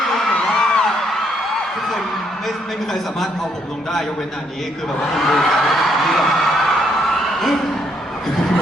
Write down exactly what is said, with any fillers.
แบบว่าทุกคนไม่ไม่มีใครสามารถเอาผมลงได้ยกเว้นอันนี้คือแบบว่าผมดูการที่แบบ